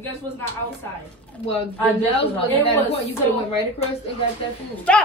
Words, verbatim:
Guess what's not outside? Well, Adele's wasn't that important. You could have went right across and got that food. Stop!